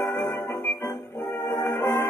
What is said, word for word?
(no speech)